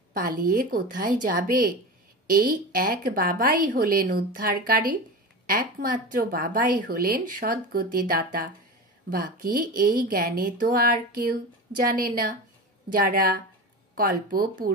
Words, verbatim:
পালিয়ে কোথায় যাবে? এই এক বাবাই হলেন উদ্ধারকারী, একমাত্র বাবাই হলেন সদ্গতিদাতা। বাকি এই জ্ঞানে তো আর কেউ জানে না। যারা কল্প